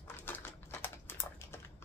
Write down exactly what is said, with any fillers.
(no speech)